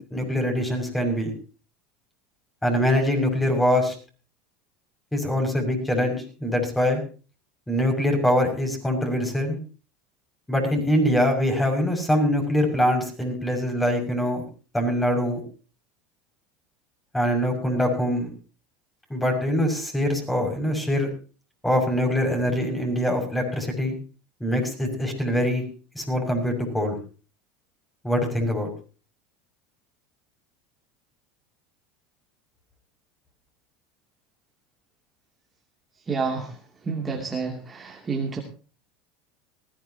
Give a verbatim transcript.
nuclear additions can be. And managing nuclear waste is also a big challenge. That's why nuclear power is controversial. But in India, we have you know some nuclear plants in places like you know Tamil Nadu and you know Kundakum. But you know shares of you know share of nuclear energy in India of electricity mix is still very small compared to coal. What do you think about? Yeah, that's a interesting.